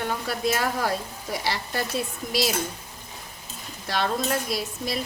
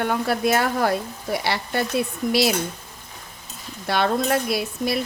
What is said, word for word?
লঙ্কা দেওয়া হয় তো একটা যে স্মেল দারুণ লাগে, স্মেল